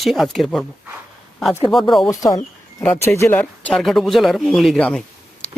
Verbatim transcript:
আজকের পর্ব। আজকের পর্বের অবস্থান রাজশাহী জেলার চারঘাট উপজেলার মুংলি গ্রামে।